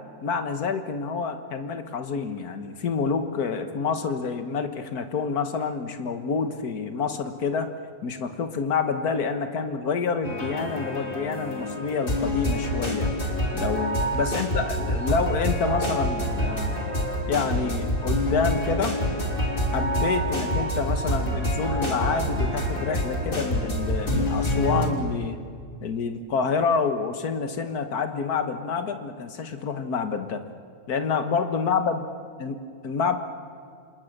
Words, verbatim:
معنى ذلك ان هو كان ملك عظيم. يعني في ملوك في مصر زي الملك اخناتون مثلا مش موجود في مصر كده، مش مكتوب في المعبد ده، لان كان غير الديانه اللي هو الديانه المصريه القديمه شويه. لو بس انت لو انت مثلا يعني قدام كده حبيت انك انت مثلا تزور المعابد وتاخد رحله كده من من اسوان للقاهره وسنه سنه تعدي معبد معبد، ما تنساش تروح المعبد ده، لان برضو المعبد المعبد